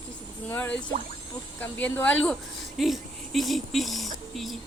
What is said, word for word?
Ahora eso, oh, cambiando algo.